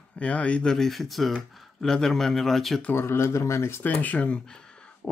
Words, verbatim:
yeah, either if it's a Leatherman ratchet or Leatherman extension,